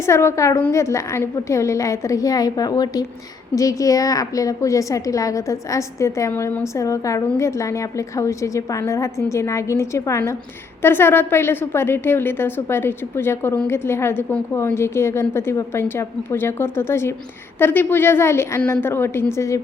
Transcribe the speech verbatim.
सर्व काढून घेतलं आणि ठेवलेलं आहे. तर ही आहे पा ओटी, जी की आपल्याला पूजेसाठी लागतच असते. त्यामुळे मग सर्व काढून घेतलं आणि आपले खाऊचे जे पानं राहतील, जे नागिनीचे पानं, तर सर्वात पहिले सुपारी ठेवली. तर सुपारीची पूजा करून घेतली हळदी कुंकू वाहून, जे की गणपती बाप्पांची आपण पूजा करतो तशी. तर ती पूजा झाली आणि नंतर ओटींचं जे